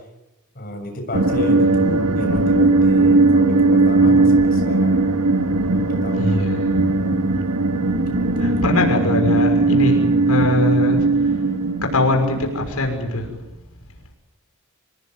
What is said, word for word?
Eee, nitip pasien gitu, yang nanti-nanti kalau minggu pertama masih bisa ketahuan. Iya. Gitu. Pernah nggak tuh ada ini eh, ketahuan titip absen gitu?